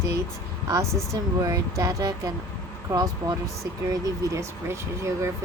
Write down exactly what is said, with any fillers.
States, a system where data can cross borders securely via spread geography